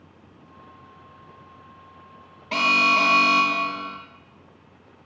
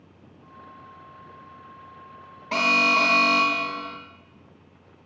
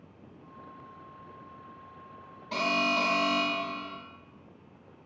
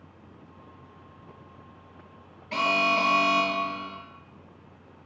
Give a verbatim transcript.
(no speech)